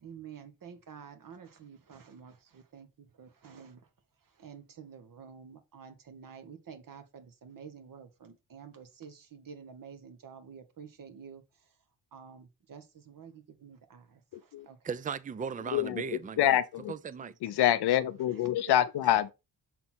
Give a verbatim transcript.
Amen. Thank God. Honor to you, Prophet Marcus. We thank you for coming into the room on tonight. We thank God for this amazing word from Amber. Sis, she did an amazing job. We appreciate you. Um, Justice, why are you giving me the eyes? Okay. Because it's like you rolling around in the Yeah, bed. My goodness. So exactly. close that mic. Exactly. That bobo shot God.